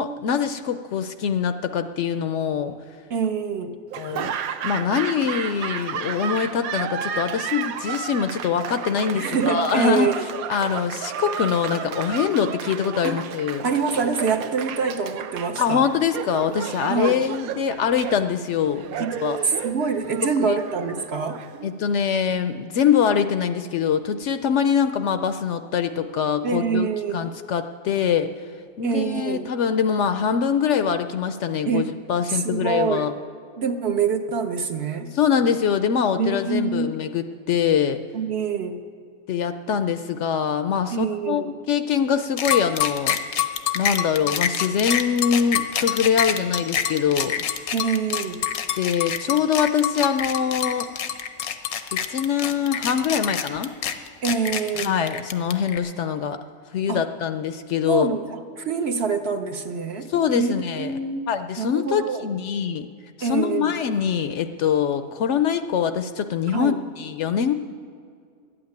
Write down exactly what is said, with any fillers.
なぜ四国を好きになったかっていうのも、うん、まあ何を思い立ったのかちょっと私自身もちょっと分かってないんですが、あの四国のなんかお遍路って聞いたことあります？ありますあります。やってみたいと思ってました。あ、本当ですか？私あれで歩いたんですよ、実は。すごいです。え、全部歩いたんですか？えっとね、全部は歩いてないんですけど、途中たまになんかまあバス乗ったりとか、公共機関使って、で、多分でもまあ半分ぐらいは歩きましたね、え、ごじゅっパーセントすぐらいごい。は。でも巡ったんですね。そうなんですよ。で、まあおえ寺全部巡って、えでやったんですが、まあその経験がすごいあの、なんだろう、まあ自然と触れ合うじゃないですけど、で、えちょうど私あの、いちねんはんぐらい前かな、ええはい、その遍路したのが冬だったんですけそうなんど、だ。冬にされたんですね。そうですね。はい。で、なるそのほ時ど。に、そのええ前に、えっと、コロナ以降、私ちょっと日はい。本によねん